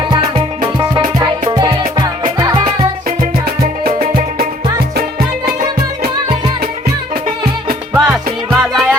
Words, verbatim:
বাঁশি বাজায়